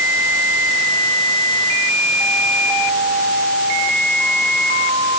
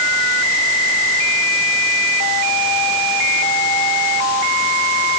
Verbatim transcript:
(no speech)